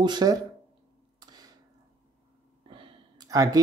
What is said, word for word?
user. Aquí